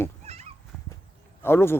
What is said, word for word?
เอาลูก